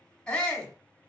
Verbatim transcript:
Hey